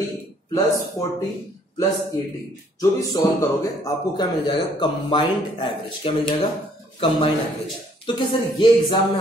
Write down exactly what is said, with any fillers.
Plus forty plus eighty, जो भी solve करोगे आपको क्या मिल जाएगा, कंबाइंड एवरेज। क्या मिल जाएगा, कंबाइंड एवरेज। तो क्या सर ये एग्जाम में